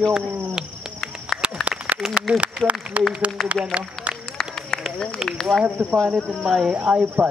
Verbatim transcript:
Yung English translation ko dyan, no? So I have to find it in my iPad.